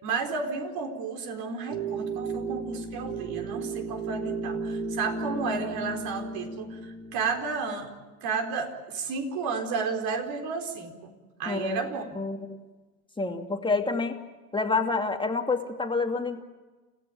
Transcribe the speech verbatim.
Mas eu vi um concurso, eu não me recordo qual foi o concurso que eu vi, eu não sei qual foi o edital. Sabe como era em relação ao título? Cada ano, cada cinco anos era zero vírgula cinco. Aí hum, era bom. Hum, sim, porque aí também levava, era uma coisa que estava levando em